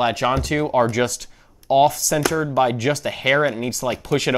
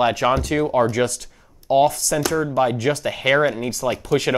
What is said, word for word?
latch onto are just off-centered by just a hair, and it needs to like push it